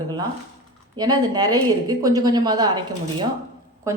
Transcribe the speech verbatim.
இருக்கலாம். ஏன்னா அது நிறைய இருக்குது, கொஞ்சம் கொஞ்சமாக தான் அரைக்க முடியும். கொஞ்சம்